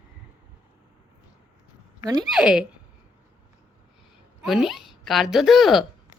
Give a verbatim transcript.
ধনী রে ধনী কার দুধ